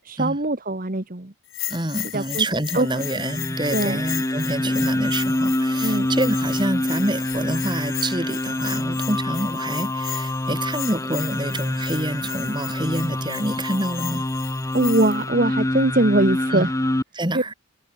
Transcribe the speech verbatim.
烧嗯。木头啊那种，嗯嗯，比较偏传统能源，对对，对。冬天取暖的时候。嗯。这个好像咱美国的话，治理的话，我通常我还没看到过有那种黑烟囱冒黑烟的地儿，你看到了吗？我我还真见过一次。嗯，在哪儿？